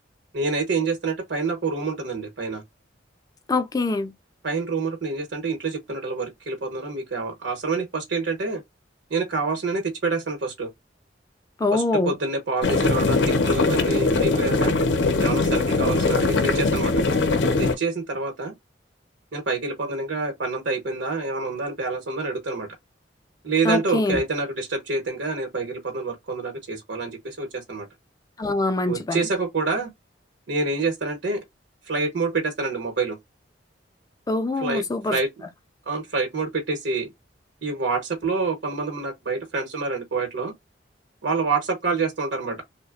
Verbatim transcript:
నేనైతే ఏం చేస్తానంటే పైన నాకు రూమ్ ఉంటుందండి పైన. ఓకే. పైన రూమ్ ఉన్నప్పుడు నేనేం చేస్తానంటే ఇంట్లో చెప్తాను ఇలా వర్క్‌కెళ్ళిపోతున్నాను. మీకు అవ అవసరమని ఫస్ట్ ఏంటంటే నేను కావాల్సినవన్నీ తెచ్చి పెట్టేస్తాను ఫస్టు. ఫస్ట్ ఓహ్! పొద్దున్నే పాలు తీసుకెళ్ళడం, టిఫిన్‌లు ఇవన్నీ అయిపోయాక ఏమన్నా సరుకులు కావాల్సినవి అన్నీ తెచ్చేస్తానన్నమాట. తెచ్చేసిన తర్వాత నేను పైకెళ్ళిపోతాను ఇంకా పనంతా అయిపోయిందా? ఏమన్నా ఉందా? అని బ్యాలెన్స్ ఉందా? అని అడుగుతానన్నమాట. లేదంటే ఓకే. ఓకే. అయితే నాకు డిస్టర్బ్ చేయొద్దింకా నేను పైకెళ్ళిపోతున్నాను వర్క్ ఉంది నాకు చేసుకోవాలి అని చెప్పేసి వచ్చేస్తానన్నమాట. ఆ! మంచి పని. వచ్చేసాక కూడా నేనేం చేస్తానంటే ఫ్లైట్ మోడ్ పెట్టేస్తానండి మొబైలు. ఓహో! Flight super. Flight super. అవును. ఫ్లైట్ మోడ్ పెట్టేసి ఈ వాట్సాప్‌లో కొంతమంది నాకు బయట ఫ్రెండ్స్ ఉన్నారండి కువైట్‌లో. వాళ్ళు వాట్సాప్ కాల్ చేస్తూ ఉంటారన్నమాట.